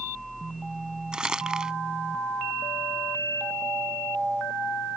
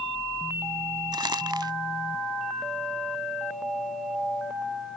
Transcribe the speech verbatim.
(no speech)